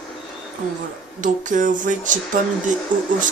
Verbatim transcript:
Donc voilà. Donc euh, vous voyez que j'ai pas mis des hauts au